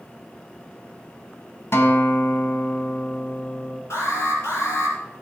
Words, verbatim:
(no speech)